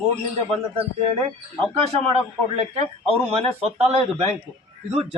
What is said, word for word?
ಊರಿನಿಂದ ಬಂದದಂತೇಳಿ ಅವಕಾಶ ಮಾಡಕ್ಕೆ ಕೊಡಲಿಕ್ಕೆ ಅವರು ಮನೆ ಸೊತ್ತಲ್ಲ ಇದು ಬ್ಯಾಂಕು ಇದು